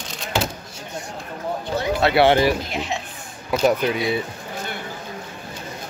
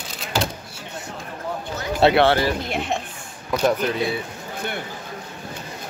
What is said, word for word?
I got it. Yes. What's that, thirty-eight?